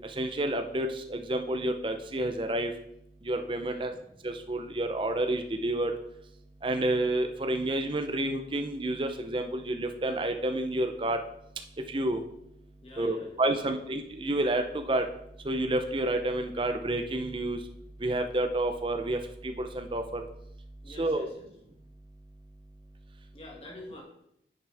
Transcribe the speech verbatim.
Essential updates, example, your taxi has arrived, your payment has successful, your order is delivered. And uh, for engagement rehooking users, example, you left an item in your cart. If you uh, buy something, you will add to cart. So you left your item in cart, breaking news, we have that offer, we have fifty percent offer. So, Yeah, that is one.